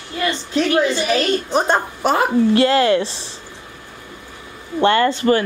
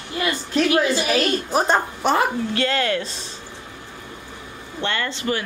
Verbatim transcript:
Yes. Keeper is eight. What the fuck? Yes. Last but